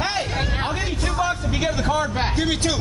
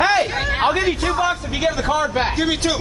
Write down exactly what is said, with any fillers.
Hey, I'll give you two bucks if you get the card back. Give me two.